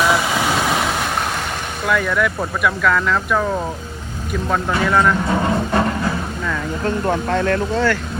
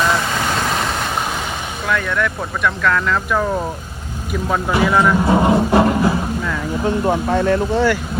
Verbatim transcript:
ใกล้จะได้ปลดประจำการนะครับเจ้ากิมบอลตัวนี้แล้วนะแหมอย่าเพิ่งด่วนไปเลยลูกเอ้ย